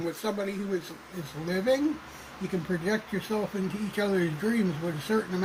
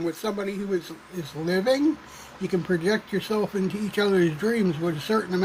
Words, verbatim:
With somebody who is, is living, you can project yourself into each other's dreams with a certain amount